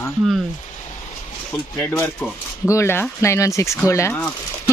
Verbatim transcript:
full thread work గోల్డా nine one six గోల్డా